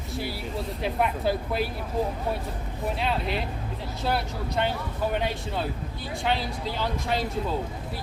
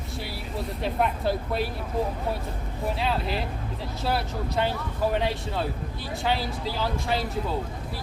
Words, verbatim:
She was a de facto queen. Important point to point out here is that Churchill changed the coronation oath. He changed the unchangeable. He